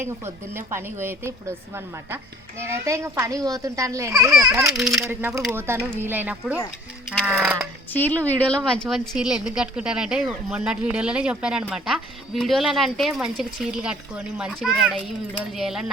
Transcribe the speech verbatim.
ఇంకా పొద్దున్నే పనికి పోయితే ఇప్పుడు వస్తామన్నమాట. నేనైతే ఇంకా పనికి పోతుంటానులేండి, ఎప్పుడైనా వీలు దొరికినప్పుడు పోతాను, వీలైనప్పుడు. చీరలు వీడియోలో మంచి మంచి చీరలు ఎందుకు కట్టుకుంటానంటే మొన్నటి వీడియోలోనే చెప్పాను అనమాట. వీడియోలో అంటే మంచిగా చీరలు కట్టుకొని మంచిగా రెడీ అయ్యి వీడియోలు చేయాలని